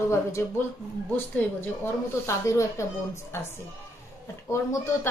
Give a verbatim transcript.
ভাবে যে বুঝতে হইব যে ওর মতো তাদেরও একটা বোন আছে, বাট ওর মতো